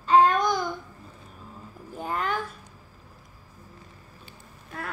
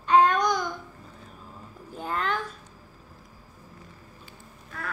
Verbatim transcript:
Ao. Dạ.